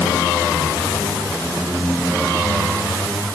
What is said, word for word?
(no speech)